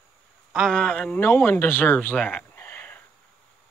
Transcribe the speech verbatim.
Uh, no one deserves that.